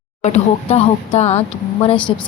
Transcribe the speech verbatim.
but ಹೋಗ್ತಾ ಹೋಗ್ತಾ ತುಂಬಾ ಸ್ಟೆಪ್ಸ್